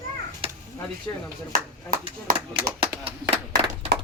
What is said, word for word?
అది ఇచ్చేయండి.